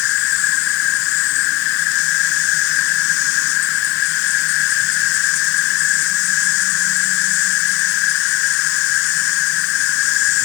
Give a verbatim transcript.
(no speech)